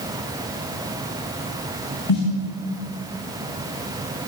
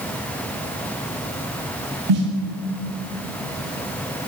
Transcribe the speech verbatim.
(no speech)